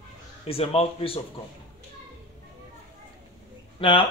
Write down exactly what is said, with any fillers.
He's a mouthpiece of God. Now,